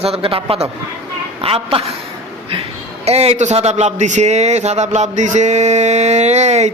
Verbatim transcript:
সাদাবকে টাপ্পা দাও আপা এই তো সাদাব লাভ দিছে সাদাব লাভ দিছে।